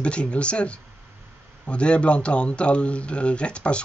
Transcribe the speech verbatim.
betingelser. Og det er blant annet all rett person